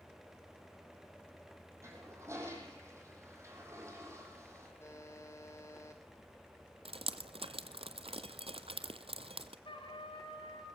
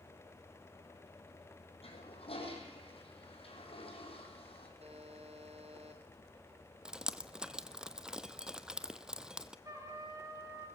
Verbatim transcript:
(no speech)